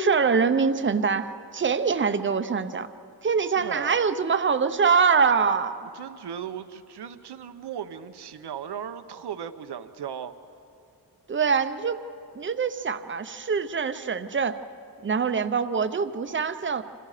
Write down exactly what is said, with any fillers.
省了人民承担，钱你还得给我上缴，天底下哪有这么好的事儿啊！我真觉得，我觉得真的是莫名其妙，让人特别不想交。对啊，你就你就在想嘛，市政、省政，然后联邦，我就不相信